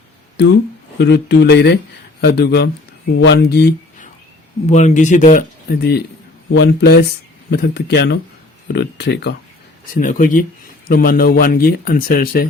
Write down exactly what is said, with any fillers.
two root two leire aduga one gi one gi sida adi one plus mathak ta kya no root three ko sina khoi gi roman one gi answer se